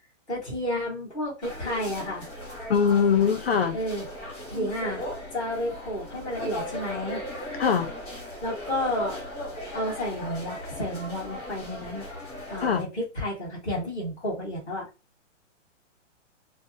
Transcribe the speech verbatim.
กระเทียมพวกพริกไทยอะค่ะอืมค่ะเออหญิงอะจะเอาไปโขลกให้มันละเอียดใช่ไหมค่ะแล้วก็เอาใส่หมูใส่หมูลงไปในนั้นในพริกไทยกับกระเทียมที่หญิงโขลกละเอียดแล้วอะ